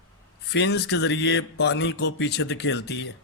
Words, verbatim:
Fins के जरिए पानी को पीछे धकेलती है।